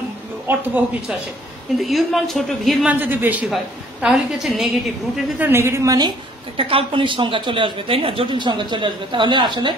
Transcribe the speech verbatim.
অর্থবহ কিছু আসে। কিন্তু ইউর মান ছোট, ভির মান যদি বেশি হয় তাহলে কি হচ্ছে নেগেটিভ, রুটের ভিতরে নেগেটিভ মানে একটা কাল্পনিক সংখ্যা চলে আসবে, তাই না, জটিল সংখ্যা চলে আসবে। তাহলে আসলে